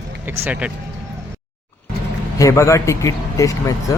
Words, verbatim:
Excited. हे बघा ticket taste मॅचचं.